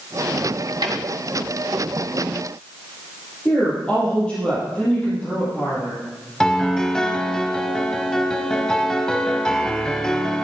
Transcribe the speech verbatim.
Here, I'll hold you up, then you can throw it farther.